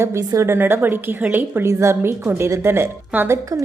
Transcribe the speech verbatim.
விசேட நடவடிக்கைகளை போலீசார் மேற்கொண்டிருந்தனர். அதற்கு